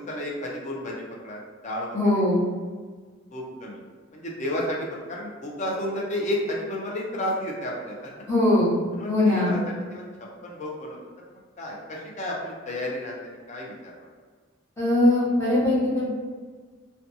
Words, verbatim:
त्याला एक भाजी दोन भाजी पकडा, डाळ हो. वगैरे खूप कमी. म्हणजे देवासाठी पण, कारण खूपदा असं होऊन जाते एक भाजी बनवायला त्रास देते आपल्याला. हो. म्हणून हो ना. देवासाठी जेव्हा छप्पन भोग बनवतात, तर मग काय, कशी काय आपली तयारी राहते आणि काय विचार राहतात? अ, बऱ्यापैकी तर